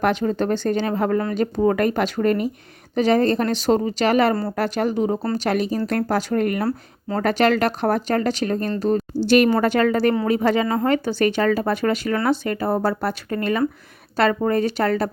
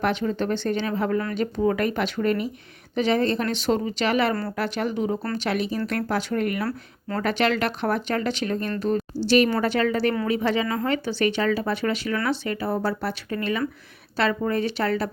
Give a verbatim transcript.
পাছড়তে হবে, সেই জন্য ভাবলাম যে পুরোটাই পাছড়ে নিই। তো যাই হোক এখানে সরু চাল আর মোটা চাল দু রকম চালই কিন্তু আমি পাছড়ে নিলাম। মোটা চালটা খাওয়ার চালটা ছিল, কিন্তু যেই মোটা চালটা দিয়ে মুড়ি ভাজানো হয় তো সেই চালটা পাছড়া ছিল না, সেটাও আবার পাছড়ে নিলাম। তারপরে এই যে চালটা